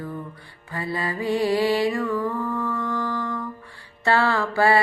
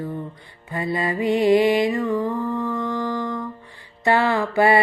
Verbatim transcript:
ಫಲವೇನು ತಾಪ